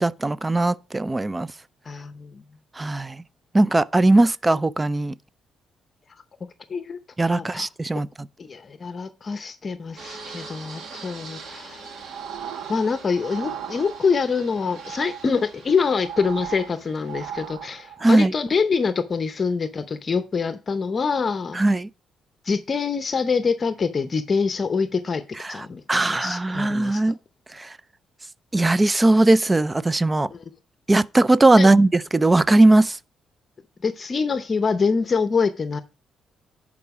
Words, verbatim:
だったのかなって思います。あー、はい。なんかありますか他に？固形とやらかか、してしまっお、た。いや、やらかしてますけど、あと、まあなんかよ、よ、よくやるのは、さい、今は車生活なんですけど、はい。割と便利なとこに住んでた時よくやったのは、はい。自転車で出かけて自転車置いて帰ってきちゃうみたいなし、やりました。ああ、やりそうです。私も。うん。やったことはないで、んですけど、わかります。で、次の日は全然覚えてない。